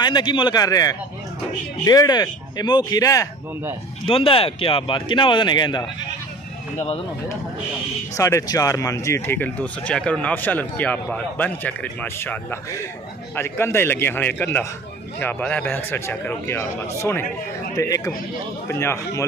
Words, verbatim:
आइंदा की मुल कर रहा है? डेढ़। ये मोह खीरा है? धुंद है। क्या बात, कितना वजन है इनका? साढ़े चार मन जी। ठीक है दोस्तों, चेक करो नाफशाल। क्या बात, बन चेक करो माशाल्लाह। अज कंधा ही लगे खाने, कंधा। क्या बात है, बैक साइड चेक करो। क्या बात, सोने। तो एक पंजाह